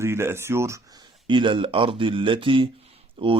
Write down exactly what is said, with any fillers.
ile esiyor. İlel ardi lleti, o